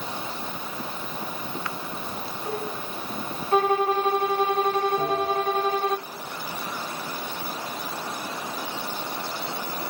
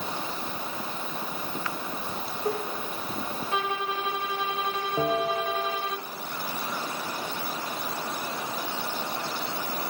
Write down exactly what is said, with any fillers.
(no speech)